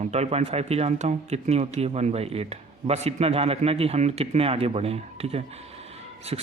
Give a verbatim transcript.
Twelve point five की जानता हूँ कितनी होती है वन बाई एट। बस इतना ध्यान रखना कि हम कितने आगे बढ़े हैं, ठीक है।